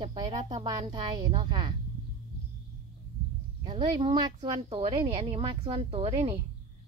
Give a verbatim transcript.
จะไปรัฐบาลไทยเนาะค่ะก็เลยมักส่วนตัวได้นี่อันนี้มักส่วนตัวได้นี่